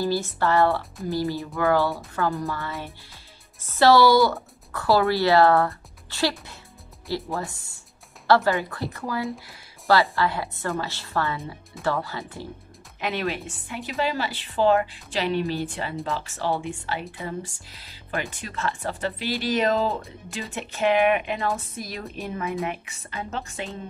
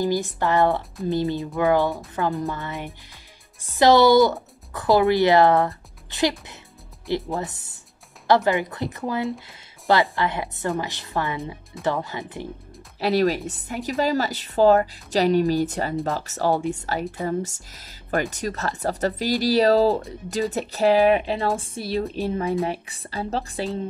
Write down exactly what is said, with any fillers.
Mimi style Mimi World from my Seoul, Korea trip. It was a very quick one, but I had so much fun doll hunting. Anyways, thank you very much for joining me to unbox all these items for two parts of the video. Do take care, and I'll see you in my next unboxing.